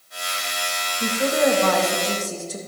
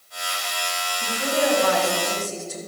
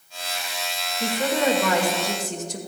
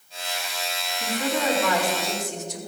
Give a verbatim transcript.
We further advise the cases to